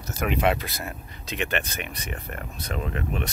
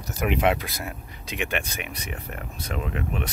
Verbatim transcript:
to thirty-five percent to get that same C F M. So we'll, we'll